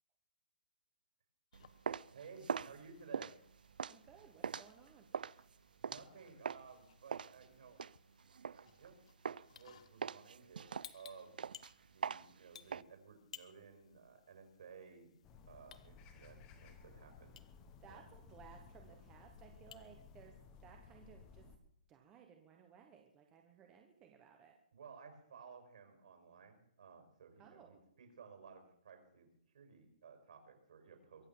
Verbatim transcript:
Hey, how are you today? I'm good. What's going on? Nothing, uh, but, uh, you know, I just was reminded of the, you know, the Edward Snowden uh, N S A uh, incident that happened. That's a blast from the past. I feel like there's that kind of just died and went away. Like I haven't heard anything about it. Well, I follow him online, uh, so he, you know, he Oh, speaks on a lot of privacy and security uh, topics, or you know, posts